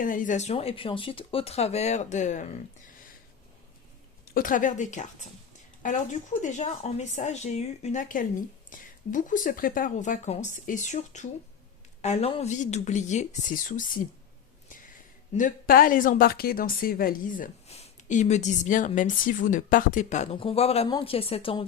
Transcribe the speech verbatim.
canalisation et puis ensuite au travers, de, au travers des cartes. Alors du coup, déjà en message, j'ai eu une accalmie. Beaucoup se préparent aux vacances et surtout à l'envie d'oublier ses soucis. Ne pas les embarquer dans ses valises. Ils me disent bien, même si vous ne partez pas. Donc on voit vraiment qu'il y a cette envie